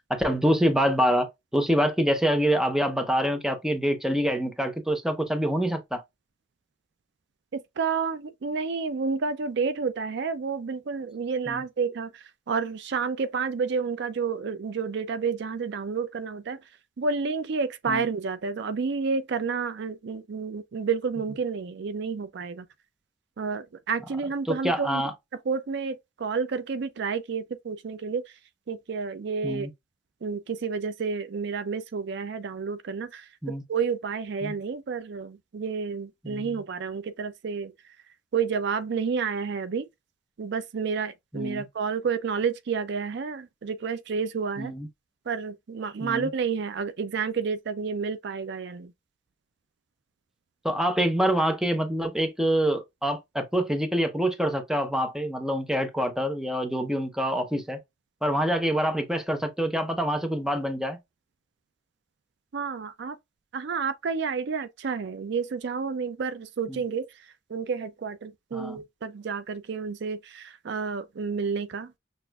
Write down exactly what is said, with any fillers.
अच्छा, अब दूसरी बात बारह दूसरी बात की, जैसे अगर अभी आप बता रहे हो कि आपकी डेट चली गई एडमिट कार्ड की, तो इसका कुछ अभी हो नहीं सकता? इसका नहीं, उनका जो डेट होता है वो बिल्कुल ये हम्म। लास्ट डे था। और शाम के पाँच बजे उनका जो जो डेटाबेस जहाँ से डाउनलोड करना होता है वो लिंक ही हम्म। एक्सपायर हो जाता है। तो अभी ये करना अ, न- बिल्कुल हम्म। मुमकिन नहीं है, ये नहीं हो पाएगा। एक्चुअली आ, हम तो तो हम क्या तो आ, सपोर्ट में कॉल करके भी ट्राई किए थे पूछने के लिए कि क्या ये हम्म। अम, किसी वजह से मेरा मिस हो गया है डाउनलोड करना, तो हम्म। कोई उपाय है या हम्म। नहीं। पर ये नहीं हो हम्म। पा रहा है उनकी तरफ से, कोई जवाब नहीं आया है अभी। बस मेरा मेरा हम्म। कॉल को एक्नॉलेज किया गया है, रिक्वेस्ट रेज हुआ है, हम्म। पर मा, हम्म। मालूम नहीं है अगर एग्जाम के डेट तक ये मिल पाएगा या नहीं। तो आप एक बार वहाँ के मतलब एक आप अप्रोच फिजिकली अप्रोच कर सकते हो आप वहाँ पे, मतलब उनके हेडक्वार्टर या जो भी उनका ऑफिस है। पर वहाँ जाके एक बार आप रिक्वेस्ट कर सकते हो, क्या पता वहाँ से कुछ बात बन जाए। हाँ आप हाँ, आपका ये आइडिया अच्छा है, ये सुझाव हम एक बार हम्म। सोचेंगे उनके हेडक्वार्टर हाँ। तक जा करके उनसे आ, मिलने का।